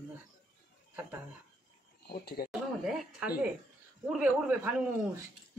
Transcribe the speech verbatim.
উঠবে উঠবে ফানুস